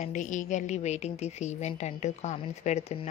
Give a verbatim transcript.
అండి eagerly waiting this event అంటూ comments పెడుతున్నారు.